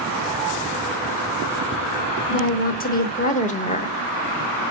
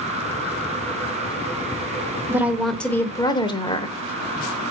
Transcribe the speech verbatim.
But I want to be a brother to her.